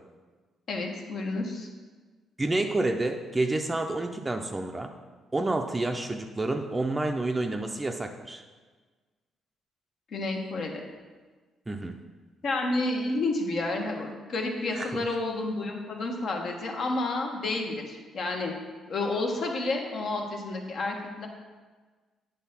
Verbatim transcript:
Evet, buyurunuz. Güney Kore'de gece saat on ikiden sonra on altı yaş çocukların online oyun oynaması yasaktır. Güney Kore'de. Hı hı. Yani ilginç bir yer. Ha, garip bir yasaları olduğunu duyumsadım sadece ama değildir. Yani ö- olsa bile on altı yaşındaki erkekler